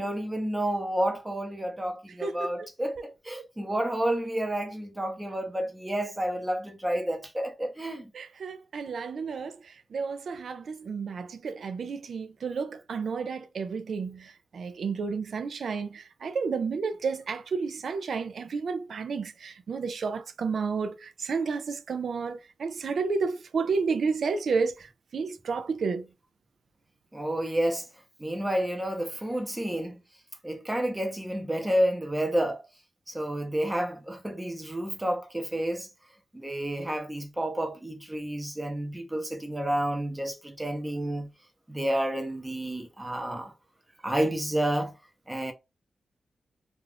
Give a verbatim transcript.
don't even know what hole you're talking about, what hole we are actually talking about. But yes, I would love to try that. And Londoners, they also have this magical ability to look annoyed at everything, like including sunshine. I think the minute there's actually sunshine, everyone panics. You know, the shorts come out, sunglasses come on, and suddenly the fourteen degrees Celsius feels tropical. Oh, yes. Meanwhile, you know, the food scene, it kind of gets even better in the weather. So they have these rooftop cafes, they have these pop up eateries, and people sitting around just pretending they are in the uh, Ibiza. And